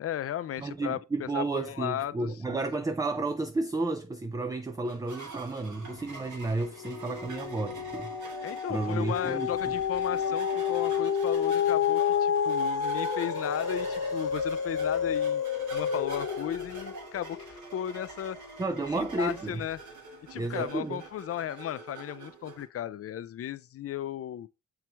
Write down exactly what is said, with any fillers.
É, realmente, Então, de, para de pensar por boa, um assim, lado, tipo, agora sim. quando você fala pra outras pessoas, tipo assim, provavelmente eu falando pra alguém, fala, mano, não consigo imaginar eu sem falar com a minha avó, tipo, Então, foi provavelmente uma troca de informação que foi uma coisa que tu falou que acabou que, tipo, ninguém fez nada e, tipo, você não fez nada e uma falou uma coisa e acabou que ficou nessa não, deu esse uma treta, impasse, né? E, tipo, cara, uma exatamente. confusão. É, mano, família é muito complicado, velho. Às vezes eu